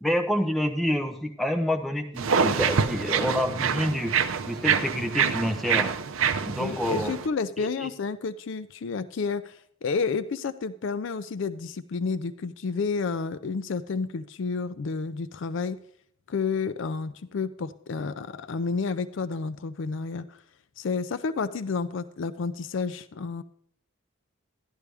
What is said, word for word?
Mais comme je l'ai dit aussi, à un moment donné, on a besoin de, de cette sécurité financière. Donc, euh, surtout l'expérience hein, que tu, tu acquiers. Et, et puis, ça te permet aussi d'être discipliné, de cultiver euh, une certaine culture de, du travail que euh, tu peux porter, euh, amener avec toi dans l'entrepreneuriat. C'est, ça fait partie de l'apprentissage. Hein.